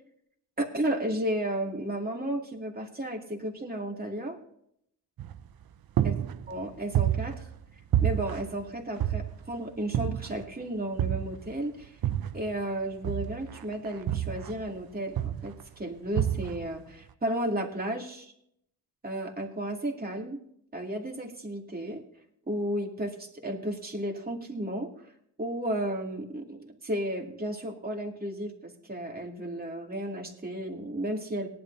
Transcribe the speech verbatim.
J'ai, heu, ma maman qui veut partir avec ses copines à Antalya. Elles sont elles sont quatre, mais bon, elles sont prêtes à pré prendre une chambre chacune dans le même hôtel et heu, je voudrais bien que tu m'aides à lui choisir un hôtel. En fait, ce qu'elle veut, c'est, heu, pas loin de la plage, heu, un coin assez calme, là où il y a des activités, où ils peuvent elles peuvent chiller tranquillement, où, hem, c'est bien sûr all inclusive parce qu'elles veulent rien acheter, même si elles